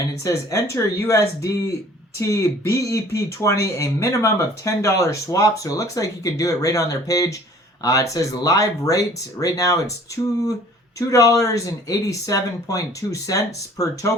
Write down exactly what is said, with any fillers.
And it says enter U S D T B E P twenty, a minimum of ten dollar swap. So it looks like you can do it right on their page. Uh, it says live rate. Right now it's two dollars and eighty-seven point two cents per token.